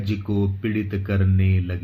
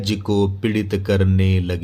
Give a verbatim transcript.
को पीड़ित करने लगी।